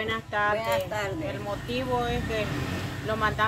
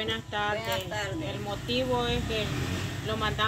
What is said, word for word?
Buenas tardes. Buenas tardes. El motivo es que lo mandamos